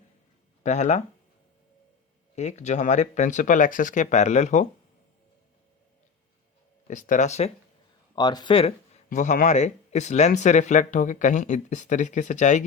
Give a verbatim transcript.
पहला, एक जो हमारे प्रिंसिपल एक्सिस के पैरेलल हो इस तरह से, और फिर वो हमारे इस लेंस से रिफ्लेक्ट होकर कहीं इस तरीके से जाएगी